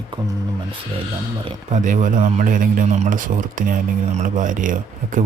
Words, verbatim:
എനിക്കൊന്നും മനസ്സിലായില്ല എന്നും പറയും. അപ്പം അതേപോലെ നമ്മൾ ഏതെങ്കിലും നമ്മുടെ സുഹൃത്തിനെ അല്ലെങ്കിൽ നമ്മുടെ ഭാര്യയോ ഒക്കെ